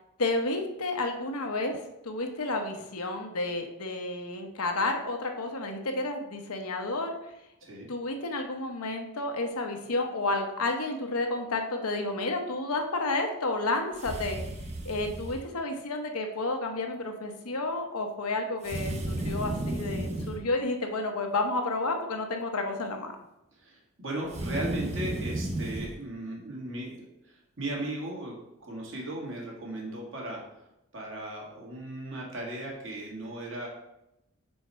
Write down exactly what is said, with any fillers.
¿Te viste alguna vez, tuviste la visión de de encarar otra cosa? Me dijiste que eras diseñador. Sí. ¿Tuviste en algún momento esa visión o al alguien en tu red de contacto te dijo: "Mira, tú das para esto, lánzate"? Eh, ¿tuviste esa visión de que puedo cambiar mi profesión o fue algo que surgió así de surgió y dijiste: "Bueno, pues vamos a probar porque no tengo otra cosa en la mano"? Bueno, realmente, este, mm, mi mi amigo conocido me recomendó para para una tarea que no era